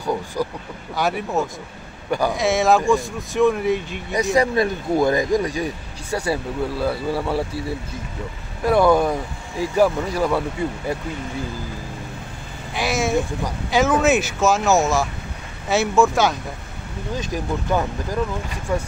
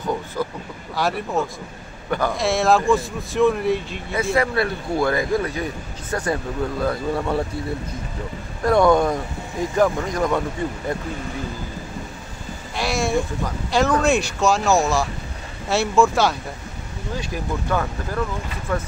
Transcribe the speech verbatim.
A riposo. No. È la costruzione dei gigli. È sempre il cuore, quello ci sta sempre quella, quella malattia del giglio. Però i gambe non ce la fanno più e quindi. È, è l'UNESCO a Nola, è importante. L'UNESCO è importante, però non si fa